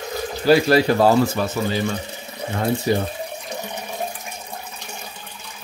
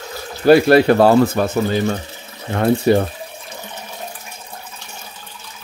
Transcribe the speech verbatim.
Gleich, gleich ein warmes Wasser nehmen. Wir haben es ja